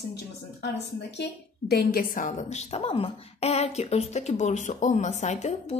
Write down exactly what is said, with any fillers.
basıncımızın arasındaki denge sağlanır. Tamam mı? Eğer ki Öztaki borusu olmasaydı bu